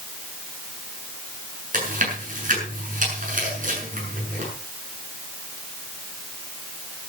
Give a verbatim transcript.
(no speech)